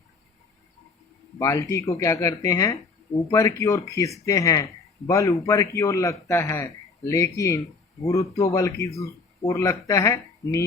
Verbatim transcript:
बाल्टी को क्या करते हैं, ऊपर की ओर खींचते हैं, बल ऊपर की ओर लगता है, लेकिन गुरुत्व बल की ओर लगता है नीचे